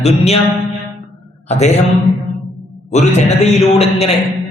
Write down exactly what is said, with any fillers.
ദുന്യ അദ്ദേഹം ഒരു ജനതയിലൂടെ ഇങ്ങനെ